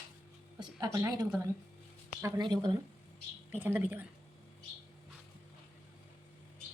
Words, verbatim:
પછી આપણે નાય ભેગું કરવાનું આપણે નાય ભેગું કરવાનું એ અંદર ભી દેવાનું